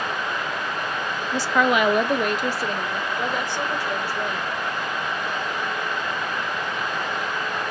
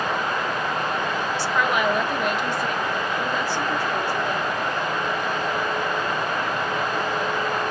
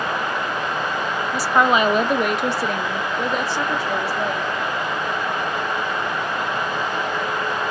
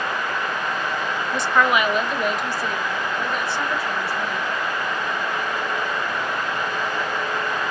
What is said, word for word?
Miss Carlyle led the way to a sitting room, where the servants' beds were laid.